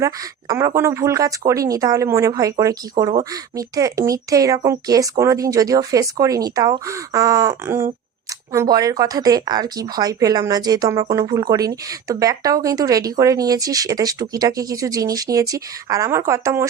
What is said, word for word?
আমরা কোনো ভুল কাজ করিনি, তাহলে মনে ভয় করে কি করব। মিথ্যে মিথ্যে এরকম কেস কোনো দিন যদিও ফেস করিনি, তাও বরের কথাতে আর কি ভয় পেলাম না, যেহেতু আমরা কোনো ভুল করিনি। তো ব্যাগটাও কিন্তু রেডি করে নিয়েছি, এতে টুকিটাকি কিছু জিনিস নিয়েছি। আর আমার কর্তামশাই